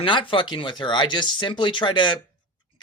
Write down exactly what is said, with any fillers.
I'm not fucking with her. I just simply try to